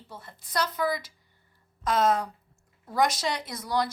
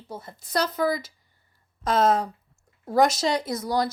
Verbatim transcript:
People have suffered. Uh, Russia is launching